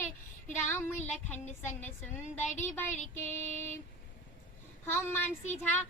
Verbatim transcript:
राम लखन सन सुंदरी बर के। हम मानसी झा